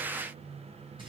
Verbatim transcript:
(no speech)